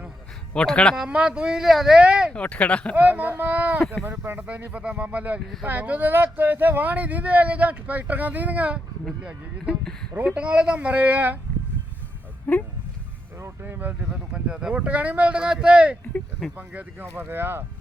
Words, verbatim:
ਉੱਠ ਖੜਾ ਮਾਮਾ ਤੂੰ ਹੀ ਲਿਆ ਦੇ ਉੱਠ ਖੜਾ ਓਏ ਮਾਮਾ ਤੇ ਮੈਨੂੰ ਪਿੰਡ ਦਾ ਹੀ ਨਹੀਂ ਪਤਾ ਮਾਮਾ ਲਿਆ ਕੇ ਕਿਤੇ ਭੈਣ ਚੋਦ ਇਹਦਾ ਇੱਥੇ ਵਾਹ ਨਹੀਂ ਦੀਦੇ ਹੈਗੇ ਜਾਂ ਫੈਕਟਰੀਆਂ ਦੀਦੀਆਂ ਲਿਆ ਕੇ ਕਿਤੇ ਰੋਟੀਆਂ ਵਾਲੇ ਤਾਂ ਮਰੇ ਆ ਰੋਟੀ ਨਹੀਂ ਮਿਲਦੀ ਫਿਰ ਤੂੰ ਕੰਜਾ ਦਾ ਰੋਟੀਆਂ ਨਹੀਂ ਮਿਲਦੀਆਂ ਇੱਥੇ ਪੰਗੇ 'ਚ ਕਿਉਂ ਫਸਿਆ